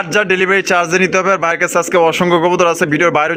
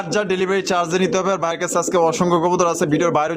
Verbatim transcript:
Charger delivery চার্জে নিতে হবে। আর বাইরের কাছে আজকে অসংখ্য কবুতর আছে ভিডিওর বাইরে